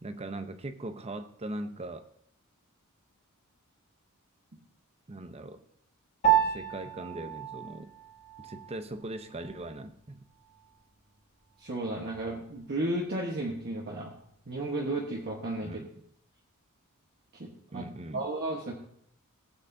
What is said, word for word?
だからなんか結構変わったなんか、なんだろう、世界観だよね。その、絶対そこでしか味わえない。そうだ、なんか、ブルータリズムっていうのかな。日本語でどうやって言うかわかんないけど、きまあ、うんうん。バウハウス